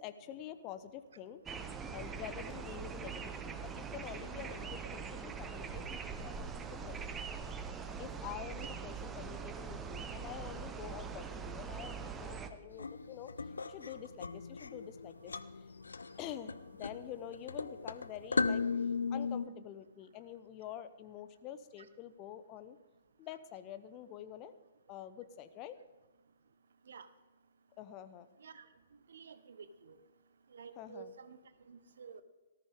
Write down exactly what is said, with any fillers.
actually a positive thing and rather than being a negative thing. But it can only be a negative thing if you communicate with the person. If I am the person communicating with you and I only go on talking to you and I am telling you that, you know, you should do this like this, you should do this like this, then, you know, you will become very like uncomfortable with me and you, your emotional state will go on bad side rather than going on a uh, good side, right? Yeah. Uh-huh. Uh-huh. Yeah, I totally agree with you. Like uh, Uh-huh. sometimes uh,